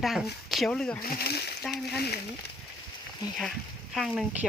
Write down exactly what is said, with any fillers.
ด่างเขียวเหลืองนะคะได้ไหมคะนี่อย่างนี้นี่ค่ะข้างหนึ่งเขียว